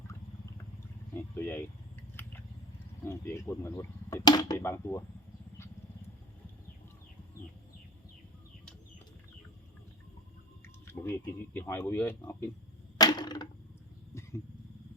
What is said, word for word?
นี่ตัวใหญ่ตัวใหญ่อ้วนเหมือนว่าเป็นบางตัวบุกกินกินหอยบุกเอ้ยเอากิน